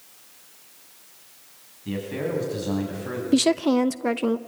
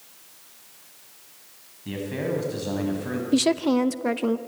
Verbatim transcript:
The affair was designed to further... He shook hands grudgingly.